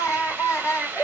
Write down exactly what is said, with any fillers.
(no speech)